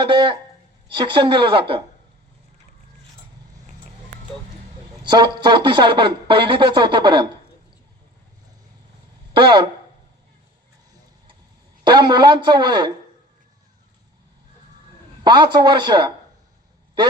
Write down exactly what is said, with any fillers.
शिक्षण दिलं जातं चौथी शाळेपर्यंत, पहिली ते चौथीपर्यंत. तर त्या मुलांचं वय पाच वर्ष